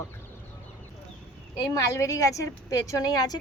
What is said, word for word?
এই মালবেরি গাছের পেছনেই আছে